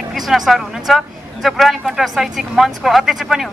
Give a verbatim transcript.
Krishna sir हुनुहुन्छ जो बुढानी कण्ठ शैक्षिक मञ्चको अध्यक्ष पनि